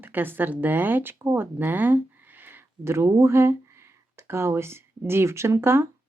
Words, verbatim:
Таке сердечко, одне, друге. Така ось дівчинка